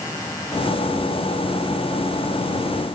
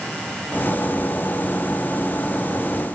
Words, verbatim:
(no speech)